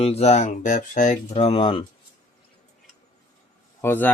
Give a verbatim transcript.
হোজাং ব্যবসায়িক ভ্রমণ। হোজাং